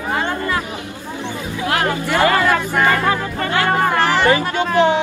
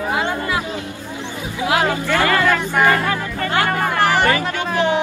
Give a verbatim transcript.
Malam na. Malam na. Thank you po.